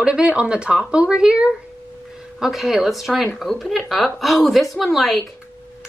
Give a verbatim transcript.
out of it on the top over here. Okay, let's try and open it up. Oh, this one like